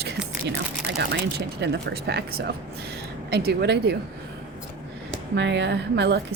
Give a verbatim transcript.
because, you know, I got my enchanted in the first pack, so I do what I do. My, uh, my luck is